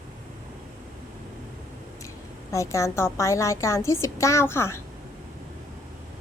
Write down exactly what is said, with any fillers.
รายการต่อไปรายการที่สิบเก้าค่ะ